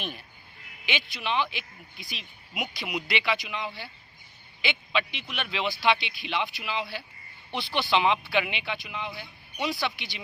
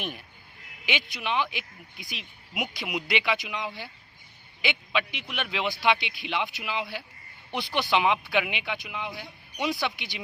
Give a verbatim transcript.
नहीं है। एक चुनाव एक किसी मुख्य मुद्दे का चुनाव है, एक पर्टिकुलर व्यवस्था के खिलाफ चुनाव है, उसको समाप्त करने का चुनाव है। उन सब की